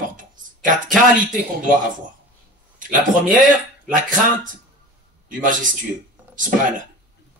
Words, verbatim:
importance. Quatre qualités qu'on doit avoir. La première, la crainte du majestueux. Subhanallah.